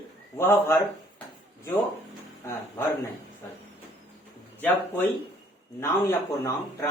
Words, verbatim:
वह वर्ब जो वर्ब नहीं सॉरी जब कोई नाउन या प्रोनाउन